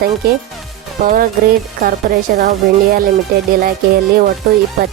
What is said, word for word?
ಸಂಖ್ಯೆ power grid corporation of India limited ಇಲಾಖೆಯಲ್ಲಿ ಒಟ್ಟು ಇಪ್ಪತ್ತು